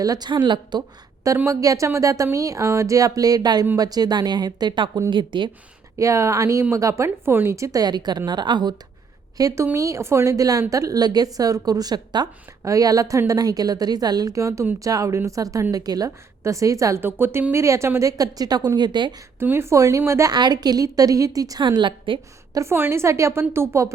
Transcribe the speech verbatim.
याला छान लागतो. तर मग याच्यामध्ये आता मी जे आपले डाळिंबाचे दाणे आहेत ते टाकून घेते या आणि मग आपण फोडणीची तयारी करणार आहोत. हे तुम्ही फोडणी दिल्यानंतर लगेच सर्व करू शकता. याला थंड नाही केलं तरी चालेल किंवा तुमच्या आवडीनुसार थंड केलं तसंही चालतं. कोथिंबीर याच्यामध्ये कच्ची टाकून घेते. तुम्ही फोडणीमध्ये ॲड केली तरीही ती छान लागते. तर फोडणीसाठी आपण तूप वापर